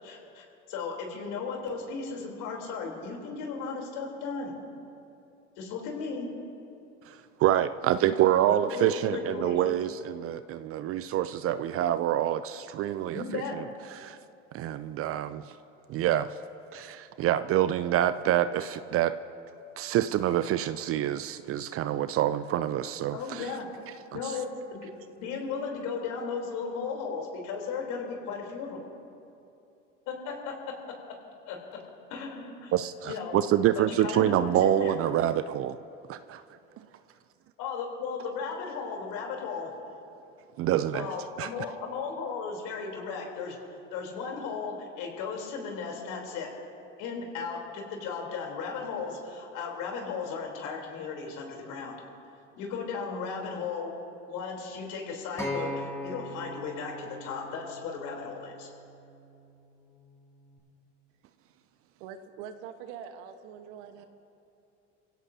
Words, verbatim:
So if you know what those pieces and parts are, you can get a lot of stuff done. Just look at me. Right. I think we're all efficient in the ways, in the in the resources that we have. We're all extremely efficient, and um, yeah, yeah. Building that that that system of efficiency is is kind of what's all in front of us. So, oh, yeah. No, it's being willing to go down those little holes, because there are going to be quite a few of them. What's, you know, what's the difference between a mole and a rabbit hole? Oh, the, well, the rabbit hole, the rabbit hole. Doesn't it? Well, a, mole, a mole hole is very direct. There's there's one hole, it goes to the nest, that's it. In, out, get the job done. Rabbit holes, uh, rabbit holes are entire communities under the ground. You go down the rabbit hole once, you take a side loop, you'll find your way back to the top. That's what a rabbit hole is. Let's let's not forget Alice in Wonderland.